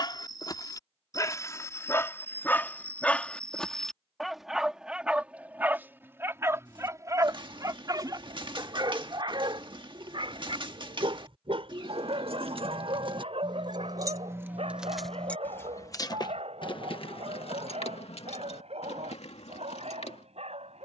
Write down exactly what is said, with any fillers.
(no speech)